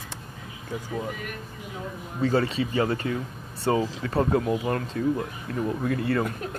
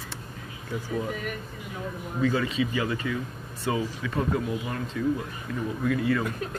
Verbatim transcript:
Guess what? We gotta keep the other two. So they probably got mold on them too, but you know what? We're gonna eat them.